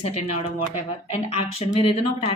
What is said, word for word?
attend అవ్వడం what ever and action మీరు ఏదైనా ఒకటి